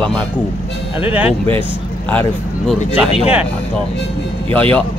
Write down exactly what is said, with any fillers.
Lamaku Kombes Arif Nur Cahyo atau Yoyo.